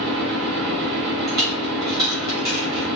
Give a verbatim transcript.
(no speech)